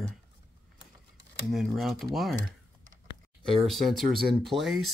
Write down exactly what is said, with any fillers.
and then route the wire. Air sensors in place.